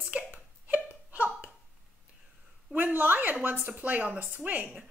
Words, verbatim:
skip, hip, hop. When Lion wants to play on the swing,